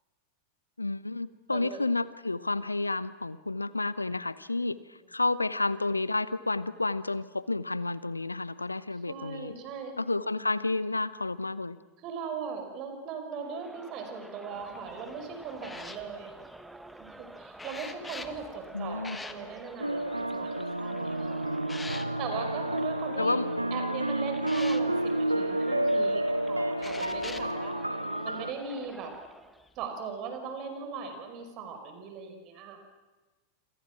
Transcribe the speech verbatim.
อืม ตรงนี้คือนับถือความพยายามของคุณมาก ๆ เลยนะคะ ที่เข้าไปทำตรงนี้ได้ทุกวัน ๆ จนครบ หนึ่งพัน วันตรงนี้นะคะ แล้วก็ได้เซเลใบชรต่ ตรงนี้ ใช่ ก็คือค่อนข้างที่น่าเคารพมากเลย คือเราอะ แล้ว แล้ว แล้วด้วยนิสัยส่วนตัวอะค่ะ เราไม่ใช่คนแบบนั้นเลย คือเราไม่ใช่คนที่แบบจดจ่อ เราได้มานานแล้ว เราเป็นสมาธิสั้น แต่ว่าก็คือด้วยความทแต่ี่ว่า แอปนี้มันเล่นแค่วันละ สิบ นาที ห้า นาทีเองอะค่ะ ค่ะ มันไม่ได้แบบว่า มันไม่ได้มีแบบเจาะจงว่าจะต้องเล่นเท่าไร หรือว่ามีสอบ หรือมีอะไรอย่างเงี้ยค่ะ